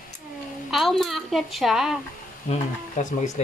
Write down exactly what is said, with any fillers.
Ah, umaakit siya. Mm, tapos mag-slide.